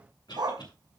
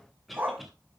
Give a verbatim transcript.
(no speech)